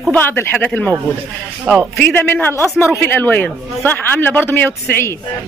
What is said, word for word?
بعض الحاجات الموجوده اه في ده منها الاسمر وفي الالوان صح، عامله برضو مية وتسعين.